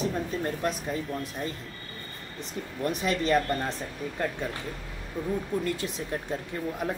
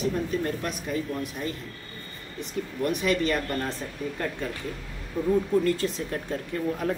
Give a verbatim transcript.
बनते मेरे पास कई बोनसाई हैं। इसकी बोनसाई भी आप बना सकते हैं कट करके, तो रूट को नीचे से कट करके वो अलग